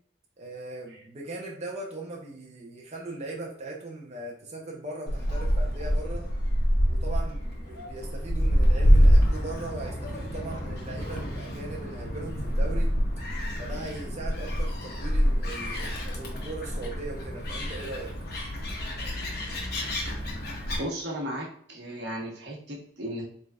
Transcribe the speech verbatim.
آه، بجانب دوت هم بيخلوا اللعيبه بتاعتهم آه، تسافر بره، تحترف في انديه بره. وطبعا بيستفيدوا من العلم اللي هياخدوه بره، وهيستفيدوا طبعا من اللعيبه الاجانب اللي هيجيلهم في الدوري. فده هيساعد اكتر في تطوير ال- ال- الكوره السعوديه وكده. فانت ايه رايك؟ بص انا معاك يعني في حته ان